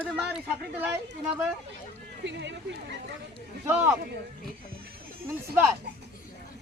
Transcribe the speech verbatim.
Mari sapri delay kenapa? Job. Min sebab